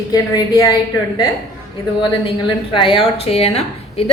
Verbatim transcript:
Chicken ready ആയിട്ടുണ്ട്. ഇതുപോലെ നിങ്ങളും ട്രൈ ഔട്ട് ചെയ്യണം. ഇത്